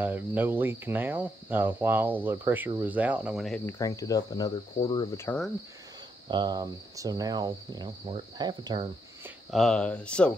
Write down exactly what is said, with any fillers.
Uh, no leak now. Uh, while the pressure was out, and I went ahead and cranked it up another quarter of a turn. Um, so now, you know, we're at half a turn. Uh, so